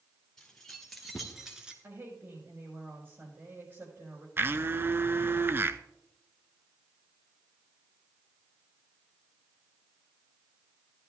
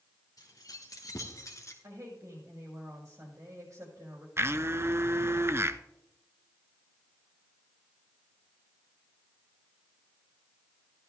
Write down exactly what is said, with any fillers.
I hate being anywhere on Sunday except in a recliner.